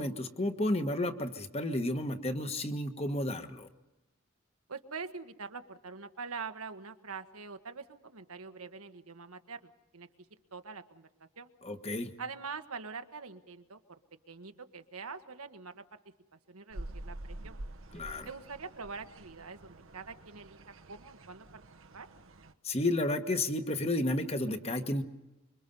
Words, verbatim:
Entonces, ¿cómo puedo animarlo a participar en el idioma materno sin incomodarlo? Pues puedes invitarlo a aportar una palabra, una frase o tal vez un comentario breve en el idioma materno, sin exigir toda la conversación. Ok. Además, valorar cada intento, por pequeñito que sea, suele animar la participación y reducir la presión. ¿Te Claro. gustaría probar actividades donde cada quien elija cómo y cuándo participar? Sí, la verdad que sí, prefiero dinámicas donde cada quien